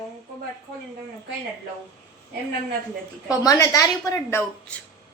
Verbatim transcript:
હું કબાટ ખોલીને તમને કઈ નથી લઉં, એમ નામ નથી લેતી. મને તારી ઉપર જ ડાઉટ છે.